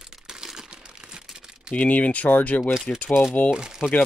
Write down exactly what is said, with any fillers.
You can even charge it with your twelve volt, hook it up